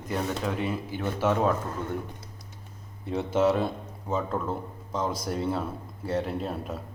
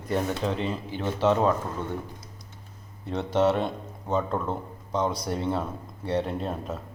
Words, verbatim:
എന്താ വെച്ചാൽ ഒരു ഇരുപത്താറ് വാട്ടുള്ളൂ. ഇത് ഇരുപത്താറ് വാട്ടുള്ളൂ, പവർ സേവിങ് ആണ്, ഗ്യാരൻ്റി ആണ് കേട്ടോ.